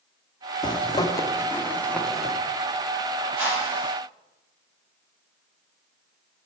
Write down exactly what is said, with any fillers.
(no speech)